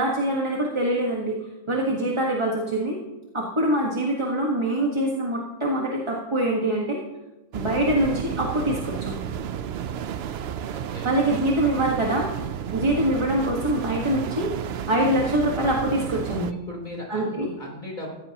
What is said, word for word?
ఎలా చేయాలనేది కూడా తెలియలేదండి. వాళ్ళకి జీతాలు ఇవ్వాల్సొచ్చింది. అప్పుడు మా జీవితంలో మేము చేసిన మొట్టమొదటి తప్పు ఏంటి అంటే బయట నుంచి అప్పు తీసుకొచ్చాం. వాళ్ళకి జీతం ఇవ్వాలి కదా, జీతం ఇవ్వడం కోసం బయట నుంచి ఐదు లక్షల రూపాయలు అప్పు తీసుకొచ్చాము. ఇప్పుడు మీరు అంటే అన్ని డబ్బు